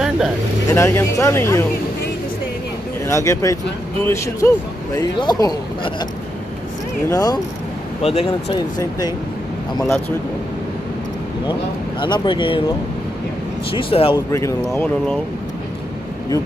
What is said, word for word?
And I am telling you, and I get paid to do this shit too. There you go. You know? But they're gonna tell you the same thing. I'm allowed to ignore. You know? I'm not breaking any law. She said I was breaking the law. I want to know.